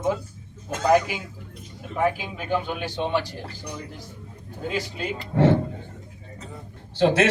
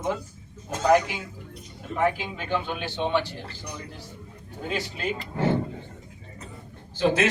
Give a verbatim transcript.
The packing, the packing becomes only so much here. So it is very sleek. So this